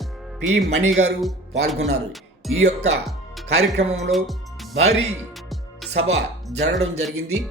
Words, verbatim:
P మణి గారు పాల్గొన్నారు. ఈ యొక్క కార్యక్రమంలో భారీ సభ జరగడం జరిగింది.